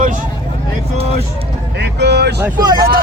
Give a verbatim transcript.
একুশ একুশ